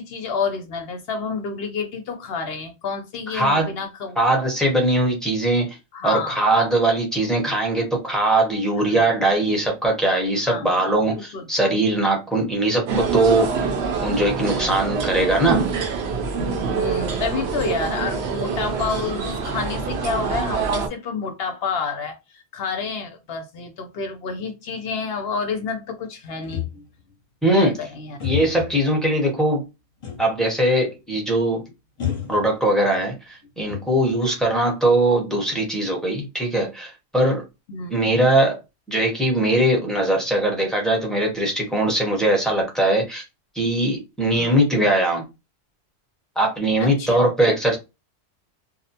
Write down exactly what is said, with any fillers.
चीज ओरिजिनल है, सब हम डुप्लीकेट ही तो खा रहे हैं। कौन सी ये हम खाद बिना ख... खाद से बनी हुई चीजें, और हाँ खाद वाली चीजें खाएंगे तो खाद यूरिया डाई ये सब का क्या है, ये सब हाँ हाँ बालों, बिल्कुल। शरीर, नाखून, इन्हीं सबको तो जो है कि नुकसान करेगा ना। हम्म, तभी तो यार, और मोटापा उस खाने से क्या हो रहा है, हमें सिर्फ मोटापा आ रहा है, खा रहे हैं बस। ये तो फिर वही चीजें हैं, अब ओरिजिनल तो कुछ है नहीं। क्या हम्म करें यार। ये सब चीजों के लिए देखो, अब जैसे ये जो प्रोडक्ट वगैरह है, इनको यूज करना तो दूसरी चीज हो गई, ठीक है। पर हम्म मेरा जो है कि मेरे नजर से अगर देखा जाए तो मेरे दृष्टिकोण से मुझे ऐसा लगता है कि नियमित व्यायाम, आप नियमित अच्छा। तौर पे एक्सर